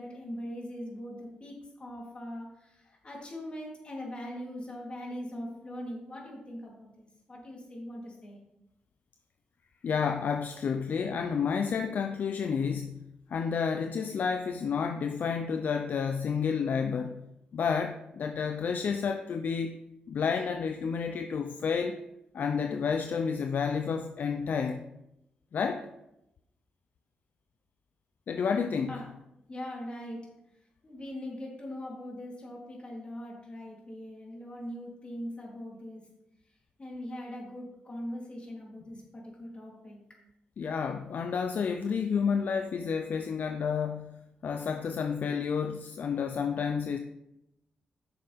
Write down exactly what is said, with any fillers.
that embraces both the peaks of uh, achievement and the values or valleys of learning. What do you think about this? What do you say, want to say? Yeah, absolutely. And my side conclusion is, and the richest life is not defined to that uh, single labor, but that uh, crushes up to be blind and the humanity to fail, and that wisdom is a value of entire. Right? That what do you think? Ah, yeah, right. We ne- get to know about this topic a lot, right? We learn new things about this, and we had a good conversation about this particular topic. Yeah, and also every human life is uh, facing and uh, uh, success and failures, and uh, sometimes it